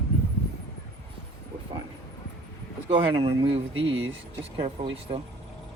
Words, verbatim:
we're fine. Let's go ahead and remove these, just carefully still.